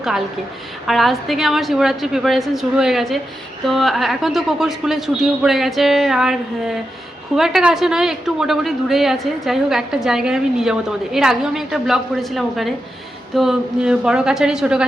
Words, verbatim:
কালকে। আর আজ থেকে আমার শিবরাত্রি প্রিপারেশন শুরু হয়ে গেছে। তো এখন তো কোকোর স্কুলে ছুটিও পড়ে গেছে, আর খুব একটা কাছে নয়, একটু মোটামুটি দূরেই আছে। যাই হোক, একটা জায়গায় আমি নিয়ে যাবো তোমাদের। এর আগেও আমি একটা ব্লগ করেছিলাম ওখানে। তো বড় কাছারি ছোটো